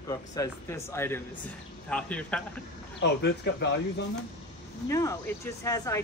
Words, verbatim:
book says this item is valued at. Oh, that's got values on them? No, it just has